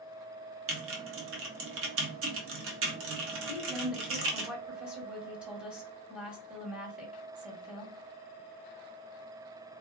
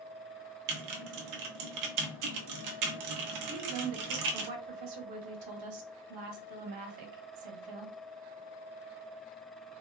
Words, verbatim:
We've learned the gist of what Professor Woodley told us last Philomathic, said Phil.